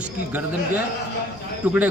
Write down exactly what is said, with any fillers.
उसकी गर्दन के टुकड़े